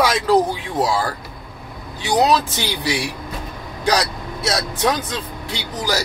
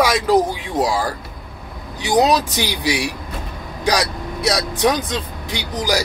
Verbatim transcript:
I know who you are. You on T V. Got got tons of people that